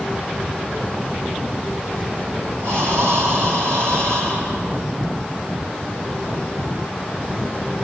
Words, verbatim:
(no speech)